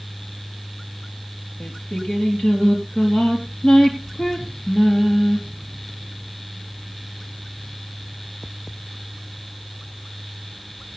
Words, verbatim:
It's beginning to look a lot like Christmas.